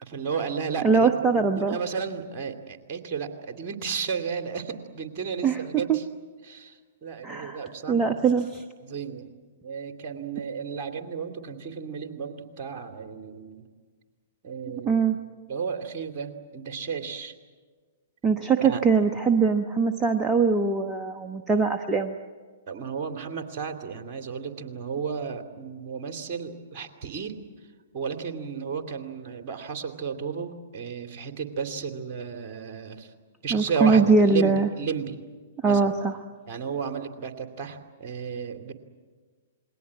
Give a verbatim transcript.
فاللي هو قال لها لأ اللي هو دي استغرب منها بقى. مثلًا آآ قالت له: "لأ دي بنتي الشغالة بنتنا لسه ما جاتش." لأ ال لأ بصراحة لا فيلم. عظيم يعني. آآ كان اللي عجبني برضه كان في فيلم ليه برضه بتاع آآ آآ امم اللي هو الأخير ده الدشاش انت بتاع شكلك بتحب محمد سعد قوي و... ومتابع افلامه. ما هو محمد سعد يعني عايز أقول لِك إن هو ممثل ح تقيل، ولكن هو كان بقى حاصر كده دوره آآ في حتة بس ال في شخصية واحدة الكوميديا ال الليمبي، الليمبي اه مثلًا. صح. يعني هو عمل لِك بقى تتح آآ ب